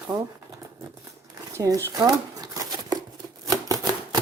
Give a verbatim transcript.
O, ciężko.